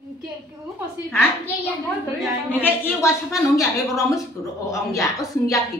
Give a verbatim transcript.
Hả? Cái yêu qua sắp nông giả đây có rong mới sửa ông giả có xưng giả thì